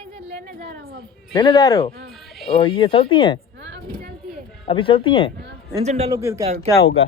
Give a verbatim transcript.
लेने जा रहा हूँ अब। लेने जा रहे हो? हाँ। ये चलती हैं? हाँ, अभी चलती है। अभी चलती हैं? इंजन डालोगे क्या क्या होगा?